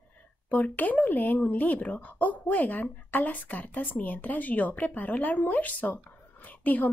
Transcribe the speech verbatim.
¿Por qué no leen un libro o juegan a las cartas mientras yo preparo el almuerzo?, dijo